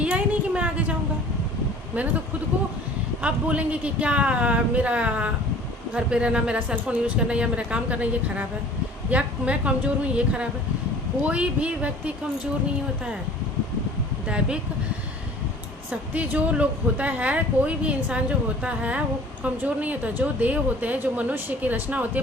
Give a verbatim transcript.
किया ही नहीं कि मैं आगे जाऊँगा। मैंने तो खुद को, आप बोलेंगे कि क्या मेरा घर पे रहना, मेरा सेलफ़ोन यूज़ करना या मेरा काम करना ये ख़राब है, या मैं कमज़ोर हूँ ये ख़राब है। कोई भी व्यक्ति कमज़ोर नहीं होता है। दैविक शक्ति जो लोग होता है, कोई भी इंसान जो होता है वो कमज़ोर नहीं होता। जो देव होते हैं, जो मनुष्य की रचना होती है,